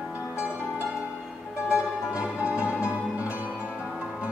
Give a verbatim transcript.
(no speech)